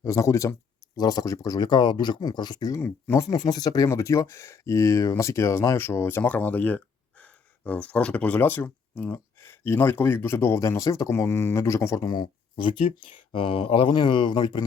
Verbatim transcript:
знаходиться. Зараз також і покажу, яка дуже ну, хорошо спів... ну, носиться приємно до тіла. І наскільки я знаю, що ця махра вона дає в хорошу теплоізоляцію. І навіть коли їх дуже довго в день носив, в такому не дуже комфортному взутті, але вони навіть при